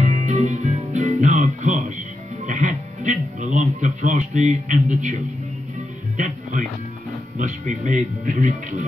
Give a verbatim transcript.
Now, of course, the hat did belong to Frosty and the children. That point must be made very clear.